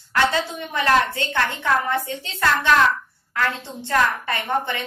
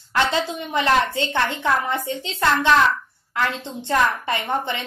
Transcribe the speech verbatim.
आता तुम्ही मला जे काही काम असेल ते सांगा आणि तुमच्या टाइमापर्यंत